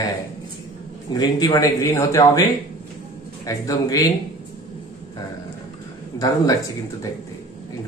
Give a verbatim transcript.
হ্যাঁ, green tea মানে green হতে হবে, একদম গ্রিন। দারুণ লাগছে কিন্তু দেখতে।